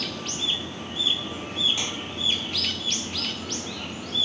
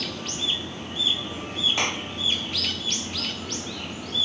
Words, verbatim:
(no speech)